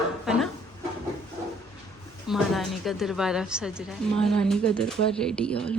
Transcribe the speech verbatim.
है ना। महारानी का दरबार अब सज रहा है, महारानी का दरबार रेडी है।